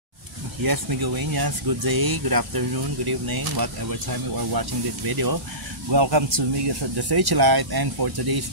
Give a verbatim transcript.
Yes, Migueñas, good day, good afternoon, good evening, whatever time you are watching this video. Welcome to Miguel the Searchlight, and for today's